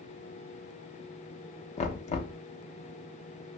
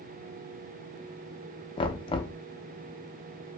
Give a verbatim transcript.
(no speech)